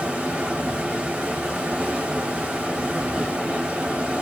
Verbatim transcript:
(no speech)